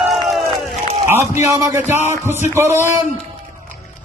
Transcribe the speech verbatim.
আপনি আমাকে যা খুশি করুন,